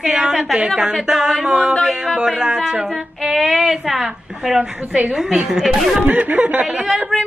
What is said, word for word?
quería cantar esa porque todo el mundo iba borracho. a pensar esa. Pero usted hizo un mix. Él hizo, él hizo el remix.